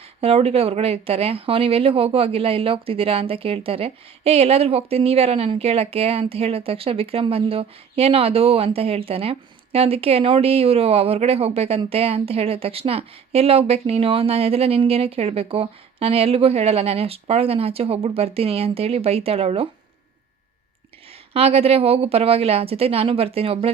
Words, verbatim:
ರೌಡಿಗಳು ಹೊರಗಡೆ ಇರ್ತಾರೆ. ನೀವೆಲ್ಲೂ ಹೋಗೋ ಆಗಿಲ್ಲ, ಎಲ್ಲ ಹೋಗ್ತಿದ್ದೀರಾ ಅಂತ ಕೇಳ್ತಾರೆ. ಏ ಎಲ್ಲಾದರೂ ಹೋಗ್ತೀನಿ, ನೀವ್ಯಾರೋ ನನ್ನ ಕೇಳೋಕ್ಕೆ ಅಂತ ಹೇಳಿದ ತಕ್ಷಣ ವಿಕ್ರಮ್ ಬಂದು ಏನೋ ಅದು ಅಂತ ಹೇಳ್ತಾನೆ. ಅದಕ್ಕೆ ನೋಡಿ ಇವರು ಹೊರಗಡೆ ಹೋಗಬೇಕಂತೆ ಅಂತ ಹೇಳಿದ ತಕ್ಷಣ ಎಲ್ಲ ಹೋಗ್ಬೇಕು ನೀನು, ನಾನು ಅದೆಲ್ಲ ನಿನಗೇನೋ ಕೇಳಬೇಕು, ನಾನು ಎಲ್ಲಿಗೂ ಹೇಳಲ್ಲ, ನಾನು ಎಷ್ಟು ಪಾಡೋದು ನಾನು ಆಚೆ ಹೋಗ್ಬಿಟ್ಟು ಬರ್ತೀನಿ ಅಂತೇಳಿ ಬೈತಾಳವಳು. ಹಾಗಾದರೆ ಹೋಗು ಪರವಾಗಿಲ್ಲ, ಜೊತೆಗೆ ನಾನು ಬರ್ತೀನಿ, ಒಬ್ಬಳೇ